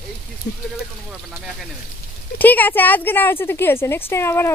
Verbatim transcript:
ঠিক আছে, আজকে না হচ্ছে তো কি হয়েছে, নেক্সট টাইম আবার